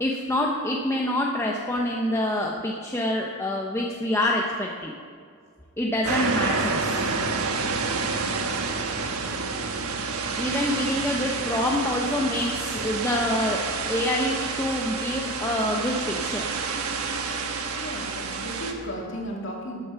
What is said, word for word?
If not, it may not respond in the picture uh, which we are expecting. It doesn't matter. Even giving a good prompt also makes the A I to give a good picture. I think I'm talking